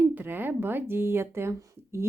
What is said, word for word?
Треба діяти. І